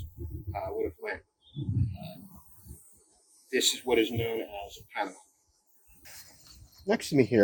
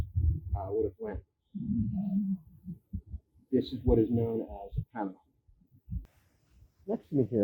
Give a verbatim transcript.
uh, would have went. This is what is known as Panama. Next to me here,